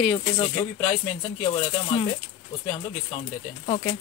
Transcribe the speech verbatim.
Three rupees. जो भी price mention किया हुआ रहता है वहाँ पे उस पे हम लोग डिस्काउंट देते हैं। ओके